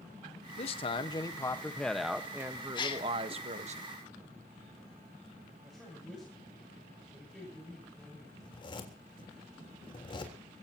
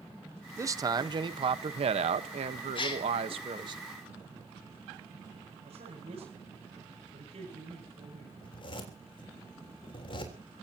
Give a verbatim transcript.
This time, Jenny popped her head out, and her little eyes froze.